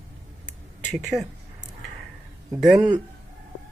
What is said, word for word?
ठीक है। देन